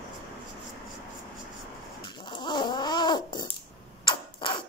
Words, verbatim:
(no speech)